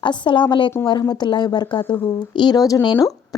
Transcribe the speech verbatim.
అస్సలాము అలైకుం వరహమతుల్లాహి వబర్కాతుహు. ఈరోజు నేను